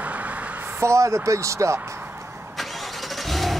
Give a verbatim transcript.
Fire the beast up.